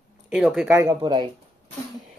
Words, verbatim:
Y lo que caiga por ahí.